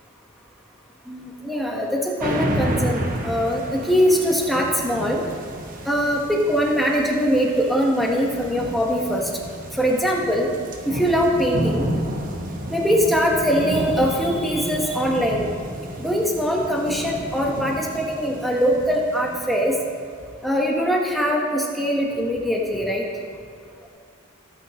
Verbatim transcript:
Yeah, that's a common concern. Uh, the key is to start small. Uh, pick one manageable way to earn money from your hobby first. For example, if you love painting, maybe start selling a few pieces online. Doing small commission or participating in a local art fairs, uh, you do not have to scale it immediately, right?